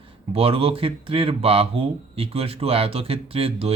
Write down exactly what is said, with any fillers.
বর্গক্ষেত্রের বাহু equals to আয়তক্ষেত্রের দৈর্ঘ্য